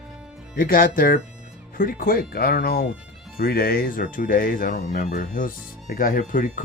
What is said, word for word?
it got there pretty quick. I don't know, three days or two days. I don't remember. It was. It got here pretty quick.